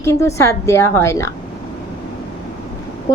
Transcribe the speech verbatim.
কিন্তু ছাড় দেওয়া হয় না।